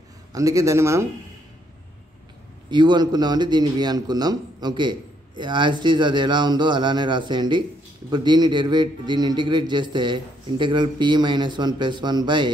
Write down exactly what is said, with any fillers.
అందుకే దాన్ని మనం యూ అనుకుందామంటే దీన్ని వి అనుకుందాం. ఓకే, యాజ్ ఇట్ ఈజ్ అది ఎలా ఉందో అలానే రాసేయండి. ఇప్పుడు దీన్ని డెరివేట్ దీన్ని ఇంటిగ్రేట్ చేస్తే integral P minus one plus one by